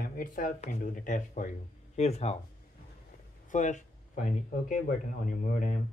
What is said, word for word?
itself can do the test for you. Here's how. First, find the OK button on your modem